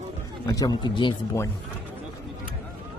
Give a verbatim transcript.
Macam ke James Bond.